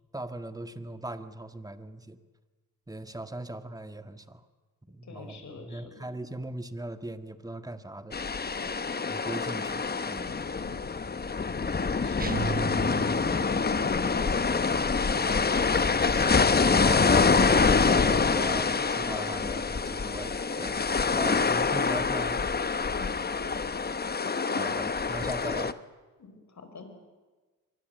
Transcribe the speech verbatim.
大部分人都去那种大型超市买东西，连小商小贩也很少。嗯，然对，后是的，是的。人开了一些莫名其妙的店，你也不知道干啥的，你不会进去。其他的话也其实我也呃，我们可以聊天，嗯，好，我们等一下再聊。嗯，好的。